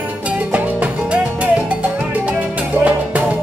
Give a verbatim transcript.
(no speech)